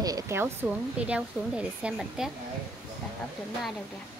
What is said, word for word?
để kéo xuống, video xuống để xem bản test. Các tuyến mai đều đẹp.